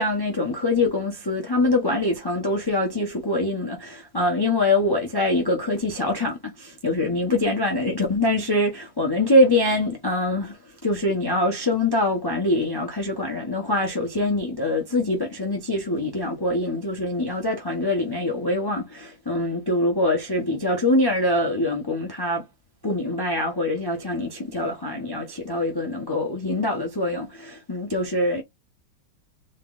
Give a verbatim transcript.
像那种科技公司，他们的管理层都是要技术过硬的，呃，因为我在一个科技小厂嘛，就是名不见传的那种。但是我们这边，嗯、呃，就是你要升到管理，你要开始管人的话，首先你的自己本身的技术一定要过硬，就是你要在团队里面有威望。嗯，就如果是比较 junior 的员工，他不明白呀、啊，或者要向你请教的话，你要起到一个能够引导的作用。嗯，就是。